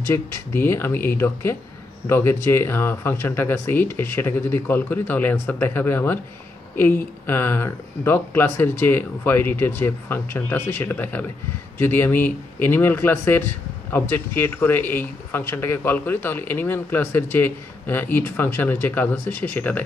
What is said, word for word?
Object দিয়ে আমি এই ডগকে ডগের যে ফাংশনটাকে আছে এইট সেটাকে যদি কল করি তাহলে অ্যান্সার দেখাবে আমার এই ডগ ক্লাসের যে ভয়েড ইটের যে ফাংশনটা আছে সেটা দেখাবে। যদি আমি অ্যানিমেল ক্লাসের অবজেক্ট ক্রিয়েট করে এই ফাংশনটাকে কল করি তাহলে অ্যানিমেল ক্লাসের যে ইট ফাংশনের যে কাজ আছে সে সেটা দেখাবে।